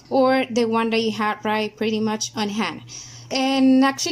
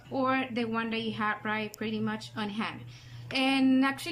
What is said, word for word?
or the one that you had right pretty much on hand. And actually